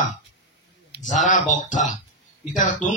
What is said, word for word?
যারা বক্তা, এটা